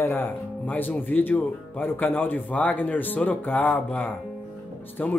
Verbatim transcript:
Galera, mais um vídeo para o canal de Wagner Sorocaba. Estamos